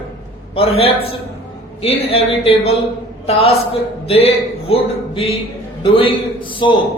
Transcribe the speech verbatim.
perhaps inevitable task they would be doing so.